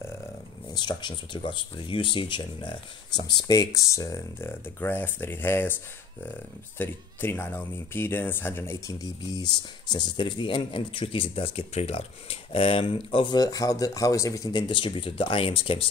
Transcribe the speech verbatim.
uh, instructions with regards to the usage and uh, some specs and uh, the graph that it has, uh, thirty, thirty-nine ohm impedance, one hundred eighteen D B's sensitivity, and, and the truth is it does get pretty loud. Um, over how the how is everything then distributed? The I M S came